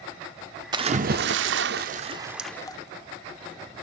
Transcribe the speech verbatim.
(no speech)